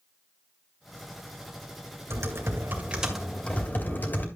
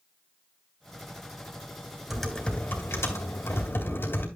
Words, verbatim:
(no speech)